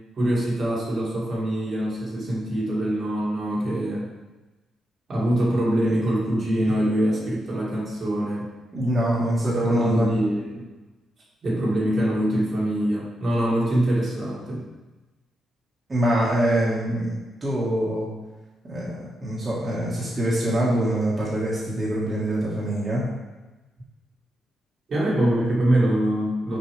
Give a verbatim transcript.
curiosità sulla sua famiglia, non so se hai sentito del nonno che ha avuto problemi col cugino e lui ha scritto la canzone No, non sapevo parlando nulla. di- dei problemi che hanno avuto in famiglia. No, no, molto interessante. Ma ehm, tu, eh, non so, eh, se scrivessi un album parleresti dei problemi della tua famiglia? Yeah, è ovvio che per me lo, lo